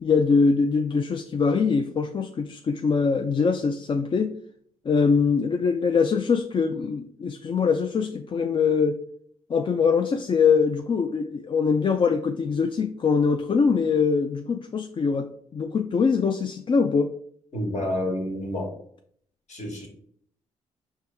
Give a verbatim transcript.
il y a de, de- de- de choses qui varient et franchement, ce que tu, ce que tu m'as dit là, ça, ça me plaît. Euh, la, la- la seule chose que, excuse-moi, la seule chose qui pourrait me, un peu me ralentir, c'est euh, du coup, on aime bien voir les côtés exotiques quand on est entre nous, mais euh, du coup, tu penses qu'il y aura beaucoup de touristes dans ces sites-là ou pas? Bah, non.